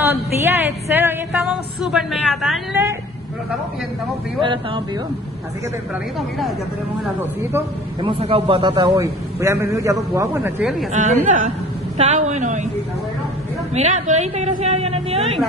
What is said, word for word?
Buenos días, Excel. Hoy estamos súper mega tarde. Pero estamos bien, estamos vivos. Pero estamos vivos. Así que tempranito, mira, ya tenemos el arrocito. Hemos sacado batata hoy. Hoy han venido ya dos guaguas, Nacheli. Así Anda, que... está bueno hoy. Sí, está bueno. Mira, mira, ¿tú le diste gracias a Dios en el día de hoy?